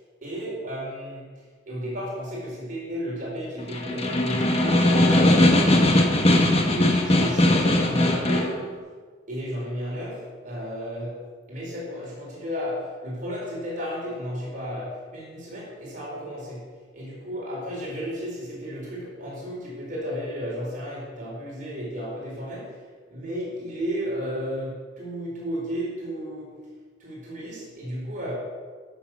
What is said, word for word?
Et hem et au départ, je pensais que c'était le clapet qui était complètement et j'ai changé mon clapet et j'en ai mis un neuf, heu, mais ça con je continuais à le problème s'est peut-être arrêté pendant, je sais pas, une semaine et ça a recommencé et du coup, après, j'ai vérifié si c'était le truc en dessous qui peut-être avait, heu, j'en sais rien, était un peu usé et était un peu déformé, mais il est, heu, tout tout OK, tout tout tout lisse et du coup, heu